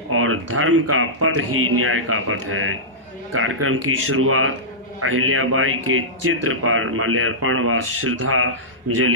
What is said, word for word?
और धर्म का पथ ही न्याय का पथ है। कार्यक्रम की शुरुआत अहिल्याबाई के चित्र पर माल्यार्पण व श्रद्धांजलि